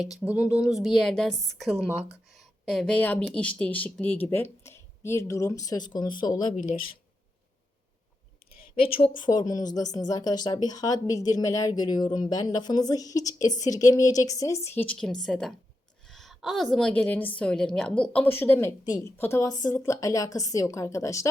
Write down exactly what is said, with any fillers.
bulunduğunuz bir yerden sıkılmak veya bir iş değişikliği gibi bir durum söz konusu olabilir. Ve çok formunuzdasınız arkadaşlar. Bir had bildirmeler görüyorum ben. Lafınızı hiç esirgemeyeceksiniz hiç kimseden. Ağzıma geleni söylerim. Ya bu ama şu demek değil. Patavatsızlıkla alakası yok arkadaşlar.